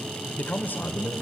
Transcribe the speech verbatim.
Hier kaum eine Farbe, ne?